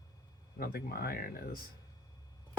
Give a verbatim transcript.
I don't think my iron is.